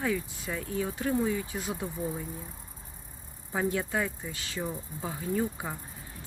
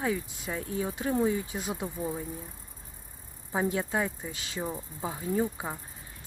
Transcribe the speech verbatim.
і отримують задоволення. Пам'ятайте, що багнюка